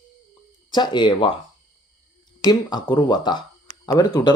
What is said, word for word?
ച ഏവ കിം അകുർവത അവർ തുടർ